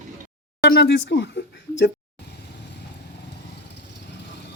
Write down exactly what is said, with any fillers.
తీసుకో